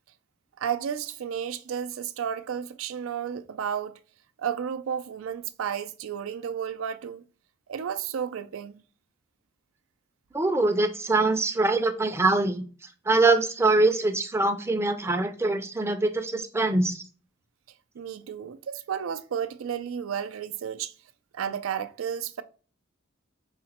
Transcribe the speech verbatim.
I just finished this historical fiction novel about a group of women spies during the World War two. It was so gripping. Oh, that sounds right up my alley. I love stories with strong female characters and a bit of suspense. Me too. This one was particularly well researched, and the characters